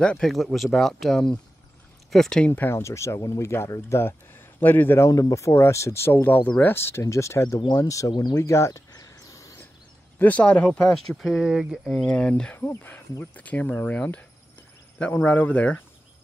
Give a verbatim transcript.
That piglet was about um, fifteen pounds or so when we got her. The lady that owned them before us had sold all the rest and just had the one. So when we got this Idaho pasture pig and, whoop, whip the camera around, that one right over there,